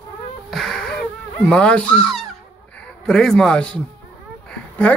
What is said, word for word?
Marchen. Pareizi marchen.